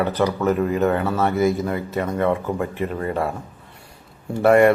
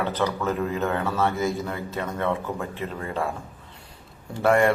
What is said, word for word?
അടച്ചുറപ്പുള്ളൊരു വീട് വേണമെന്ന് ആഗ്രഹിക്കുന്ന വ്യക്തിയാണെങ്കിൽ അവർക്കും പറ്റിയൊരു വീടാണ്. എന്തായാലും